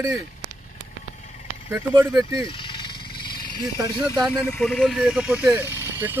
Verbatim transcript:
పెట్టుబడి పెట్టి ఈ తడిసిన ధాన్యాన్ని కొనుగోలు చేయకపోతే